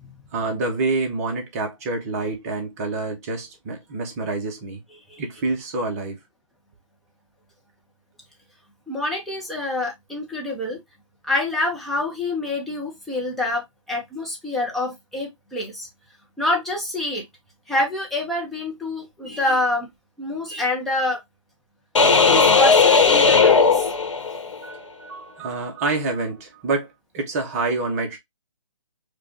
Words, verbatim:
Uh, the way Monet captured light and color just me- mesmerizes me. It feels so alive. Monet is uh, incredible. I love how he made you feel the atmosphere of a place, not just see it. Have you ever been to the Moose and the Miss Orsay in the Paris? Uh, I haven't, but it's a high on my